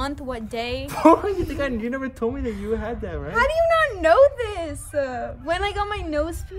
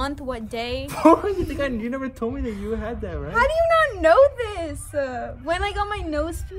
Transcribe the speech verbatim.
month, what day. Oh, you never told me that you had that, right? How do you not know this? Uh, when I got my nose pierced.